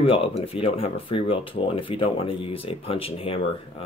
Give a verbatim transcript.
freewheel open if you don't have a freewheel tool and if you don't want to use a punch and hammer uh,